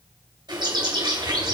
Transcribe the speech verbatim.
(no speech)